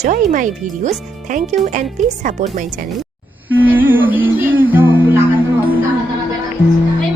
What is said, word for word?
enjoy my videos. Thank you and please support my channel.